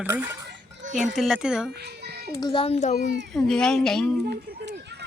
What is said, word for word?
ನೋಡ್ರಿ ಏನು ತಿಲ್ಲತ್ತಿದು ಗುಲಾಬ್ ಜಾಮೂನ್